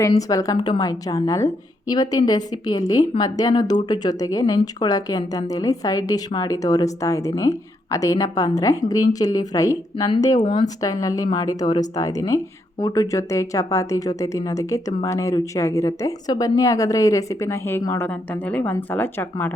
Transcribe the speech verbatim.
Friends, welcome to my channel. ಇವತ್ತಿನ ರೆಸಿಪಿಯಲ್ಲಿ ಮಧ್ಯಾಹ್ನದ ಊಟದ ಜೊತೆಗೆ ನೆಂಚ್ಕೊಳ್ಳೋಕ್ಕೆ ಅಂತಂದೇಳಿ ಸೈಡ್ ಡಿಶ್ ಮಾಡಿ ತೋರಿಸ್ತಾ ಇದ್ದೀನಿ. ಅದೇನಪ್ಪ ಅಂದರೆ ಗ್ರೀನ್ ಚಿಲ್ಲಿ ಫ್ರೈ. ನನ್ನದೇ ಓನ್ ಸ್ಟೈಲ್ನಲ್ಲಿ ಮಾಡಿ ತೋರಿಸ್ತಾ ಇದ್ದೀನಿ. ಊಟದ ಜೊತೆ ಚಪಾತಿ ಜೊತೆ ತಿನ್ನೋದಕ್ಕೆ ತುಂಬಾ ರುಚಿಯಾಗಿರುತ್ತೆ. ಸೊ ಬನ್ನಿ ಹಾಗಾದರೆ ಈ ರೆಸಿಪಿನ ಹೇಗೆ ಮಾಡೋದು ಅಂತಂದೇಳಿ ಒಂದು ಸಲ ಚೆಕ್ ಮಾಡೋಣ.